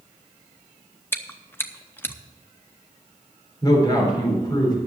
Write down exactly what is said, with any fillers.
No doubt he will prove